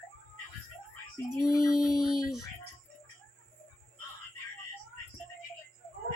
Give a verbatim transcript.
di